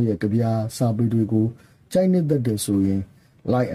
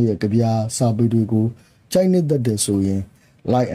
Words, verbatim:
ရဲ့ကြပြစာပေတွေကိုကြိုက်နှစ်သက်တဲ့ဆိုရင် like